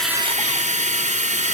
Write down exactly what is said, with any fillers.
(no speech)